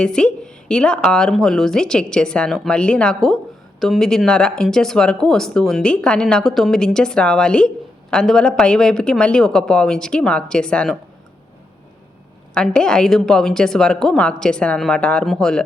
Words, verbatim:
చేసి ఇలా arm whole లూజ్ని check చేశాను. మళ్ళీ నాకు తొమ్మిదిన్నర ఇంచెస్ వరకు వస్తూ ఉంది, కానీ నాకు తొమ్మిది ఇంచెస్ రావాలి. అందువల్ల పై వైపుకి మళ్ళీ ఒక పావు ఇంచుకి మార్క్ చేశాను. అంటే ఐదు పావు ఇంచెస్ వరకు మార్క్ చేశాను అనమాట ఆర్మ్ హోల్.